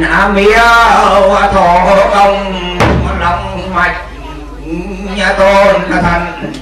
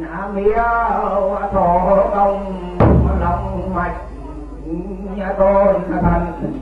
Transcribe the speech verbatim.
mía thọ công long mạch nhà tôn là thành